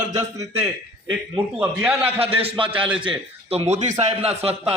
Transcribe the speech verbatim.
જબરજસ્ત રીતે એક મોટું અભિયાન આખા દેશમાં ચાલે છે. તો મોદી સાહેબના સ્વચ્છતા